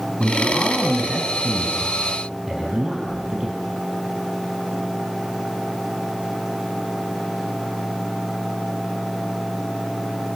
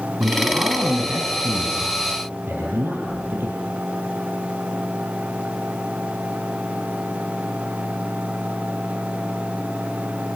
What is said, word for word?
Mendoa kaki. Enak.